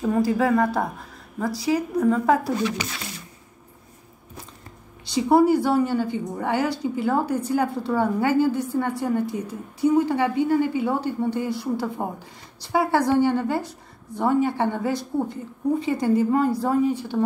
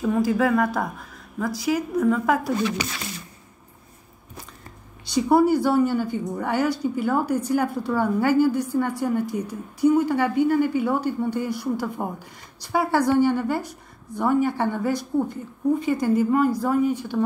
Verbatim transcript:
monte bem matar, ma qetë dhe më pak të dëgjishëm. Shikoni zonjën në figurë. Ajo është një pilote e cila fluturon nga një destinacion në tjetër. Tingujt në kabinën e pilotit mund të jenë shumë të fortë. Çfarë ka zonja në vesh? Zonja ka në vesh kufje. Kufjet e ndihmojnë zonjën që të